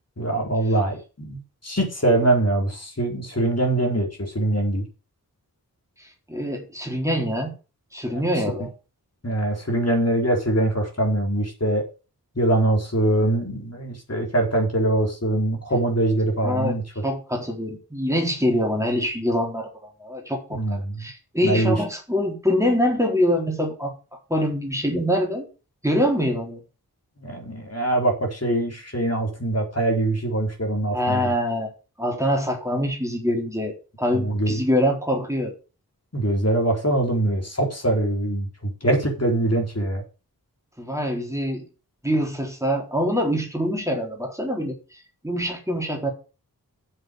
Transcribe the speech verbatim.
Ya vallahi hiç sevmem ya. Bu sü- sürüngen diye mi geçiyor? Sürüngen değil. Ee, sürüngen ya. Sürünüyor ya Sü- adam. e, sürüngenleri gerçekten hiç hoşlanmıyorum. Bu işte yılan olsun, işte kertenkele olsun, komodo ejderi falan Aa, hiç hoş. çok katılıyorum. İğrenç geliyor bana hele şu yılanlar falan. Var. Çok korkarım. Hmm. E şu an bak Neymiş? bu, bu ne nerede bu yılan mesela bu ak- akvaryum gibi şeyde nerede? Görüyor musun yılanı? Yani ya bak bak şey şu şeyin altında kaya gibi bir şey koymuşlar onun altına diyor. Ha, altına saklamış bizi görünce. Tabii bizi Gö- gören korkuyor. gözlere baksana oğlum böyle sapsarı. Çok gerçekten iğrenç ya. Var ya bizi bir ısırsa ama bunlar uyuşturulmuş herhalde. Baksana böyle yumuşak yumuşak.